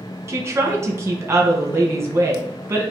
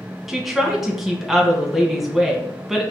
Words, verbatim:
She tried to keep out of the lady's way, but